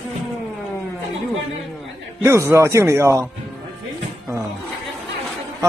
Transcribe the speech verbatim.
六十啊，净里啊，嗯。